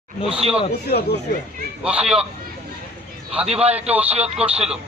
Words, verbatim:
ওসিয়ত ওসিয়ত হাদি ভাই একটা ওসিয়ত করছিল।